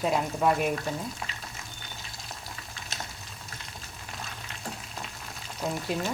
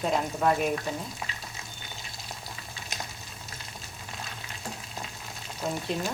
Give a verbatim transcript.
సరే అంత బాగా వేగుతున్నాయి. కొంచెం